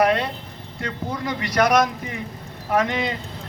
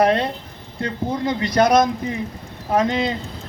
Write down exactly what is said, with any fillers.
आहे ते पूर्ण विचारांती आणि